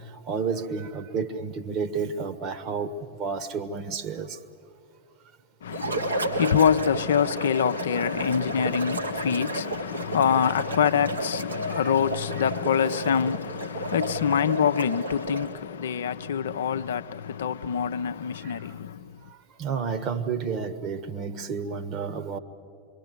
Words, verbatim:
always been a bit intimidated uh, by how vast human history is. It was the sheer scale of their engineering feats, uh, aqueducts, roads, the Colosseum. It's mind boggling to think they achieved all that without modern machinery. No, I completely agree. It makes you wonder about